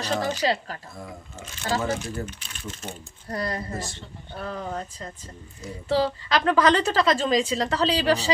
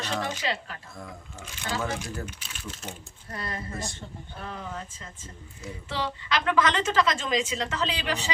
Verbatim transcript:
শতাংশ এক কাটা। হ্যাঁ হ্যাঁ আমার দিকে একটু কম। হ্যাঁ হ্যাঁ ও আচ্ছা আচ্ছা। তো আপনি ভালোই তো টাকা জমিয়েছিলেন, তাহলে এই ব্যবসা